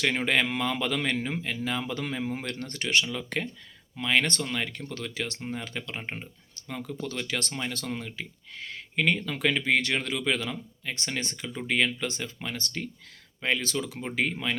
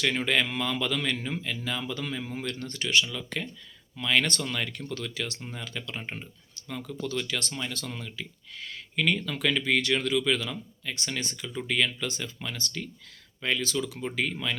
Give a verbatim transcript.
ശ്രേണിയുടെ എമ്മാം പദം എന്നും എന്നാം പദം എമ്മും വരുന്ന സിറ്റുവേഷനിലൊക്കെ മൈനസ് ഒന്നായിരിക്കും പൊതുവ്യത്യാസം എന്ന് നേരത്തെ പറഞ്ഞിട്ടുണ്ട്. നമുക്ക് പൊതുവ്യത്യാസം മൈനസ് ഒന്നെന്ന് കിട്ടി. ഇനി നമുക്ക് അതിൻ്റെ ബീജഗണിത രൂപം എഴുതണം. X N is equal to D N plus F minus D. Values കൊടുക്കുമ്പോൾ ഡി മൈനസ്